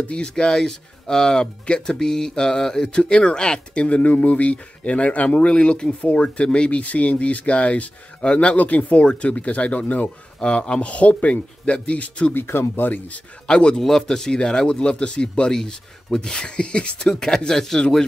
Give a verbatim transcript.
these guys uh, get to be uh, to interact in the new movie, and I, I'm really looking forward to maybe seeing these guys. Uh, not looking forward to because I don't know. Uh, I'm hoping that these two become buddies. I would love to see that. I would love to see buddies with these two guys. That's just wish.